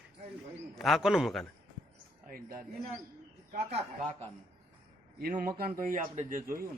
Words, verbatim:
આ કોનું મકાન? કાકા કાકાનું એનું મકાન તો એ આપણે જે જોયું